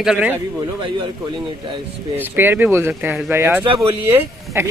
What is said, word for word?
निकल रहे हैं। बोलो भाई, स्पेयर भी बोल सकते हैं भाई, यार बोलिए।